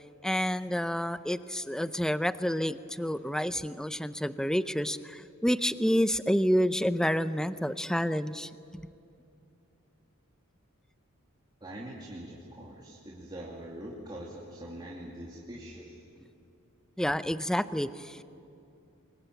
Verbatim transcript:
and uh, it's uh, directly linked to rising ocean temperatures, which is a huge environmental challenge. Yeah, exactly.